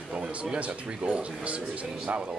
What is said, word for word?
bonus. You guys have three goals in this series, and not with a